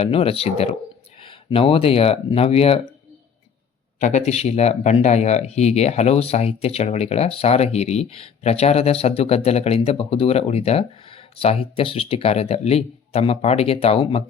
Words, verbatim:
ಅನ್ನು ರಚಿಸಿದ್ದರು. ನವೋದಯ, ನವ್ಯ ಪ್ರಗತಿಶೀಲ, ಬಂಡಾಯ ಹೀಗೆ ಹಲವು ಸಾಹಿತ್ಯ ಚಳವಳಿಗಳ ಸಾರ ಹೀರಿ ಪ್ರಚಾರದ ಸದ್ದುಗದ್ದಲಗಳಿಂದ ಬಹುದೂರ ಉಳಿದ ಸಾಹಿತ್ಯ ಸೃಷ್ಟಿ ಕಾರ್ಯದಲ್ಲಿ ತಮ್ಮ ಪಾಡಿಗೆ ತಾವು ಮಗ್ನ